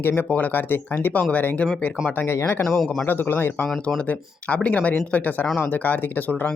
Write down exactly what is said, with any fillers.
எங்கேயுமே போகல கார்த்தி, கண்டிப்பாக அவங்க வேறு எங்கேயுமே போயிருக்க மாட்டாங்க, எனக்கு என்னவோ உங்கள் மண்டலத்துக்குள்ளே தான் இருப்பாங்கன்னு தோணுது அப்படிங்கிற மாதிரி இன்ஸ்பெக்டர் சரவணா வந்து கார்த்திகிட்ட சொல்கிறாங்க.